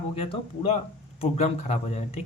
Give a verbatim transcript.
हो गया तो पूरा प्रोग्राम खराब हो जाएगा। ठीक